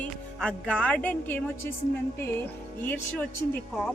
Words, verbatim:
ఆ గార్డెన్కి ఏమొచ్చేసిందంటే ఈర్ష్య వచ్చింది, కోపం